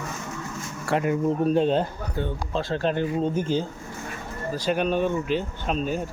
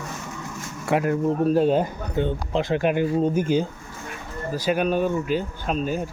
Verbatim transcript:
কাঠের পুল কোন জায়গায়, তো পাশে কাঠের পুল ওদিকে শেখাননগর রুটে সামনে